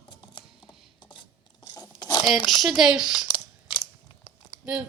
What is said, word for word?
trzy D już był